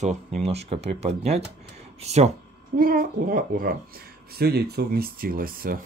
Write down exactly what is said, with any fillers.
то немножко приподнять. Все. Ура, ура, ура. Все яйцо вместилось.